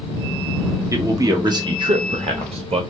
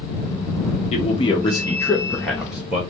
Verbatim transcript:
It will be a risky trip, perhaps, but